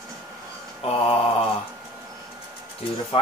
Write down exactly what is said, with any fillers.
Oh, dude, if I